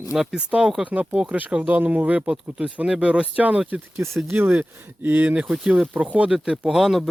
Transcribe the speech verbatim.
на підставках, на покришках в даному випадку. Тобто вони би розтягнуті такі сиділи і не хотіли проходити, погано би